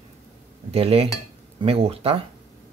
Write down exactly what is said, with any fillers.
Dele me gusta